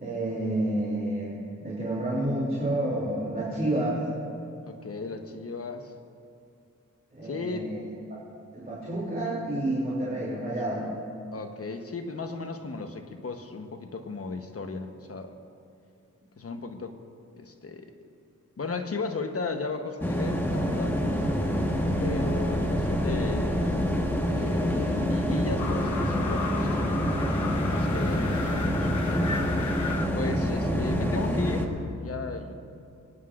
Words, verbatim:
eh, el que nombran mucho, las Chivas, Ok, las Chivas. Sí, eh, el, Pa- el Pachuca y Monterrey, los Rayados, ¿no? ok, sí, pues más o menos como los equipos un poquito como de historia, o sea, que son un poquito, este... Bueno, el Chivas ahorita ya va con su auge, pero este... Liguillas, por así decirlo, pues es como que más que los últimos años. Pues este, me tengo que ir, ya